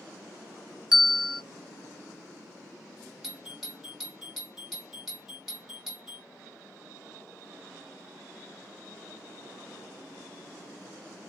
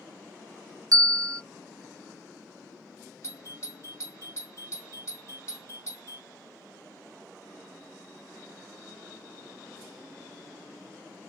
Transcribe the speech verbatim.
(no speech)